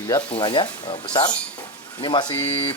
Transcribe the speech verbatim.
Lihat bunganya besar. Ini masih